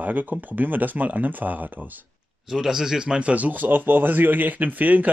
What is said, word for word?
Frage kommt, probieren wir das mal an einem Fahrrad aus. So, das ist jetzt mein Versuchsaufbau, was ich euch echt empfehlen kann.